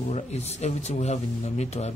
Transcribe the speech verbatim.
is everything we have in the denominator.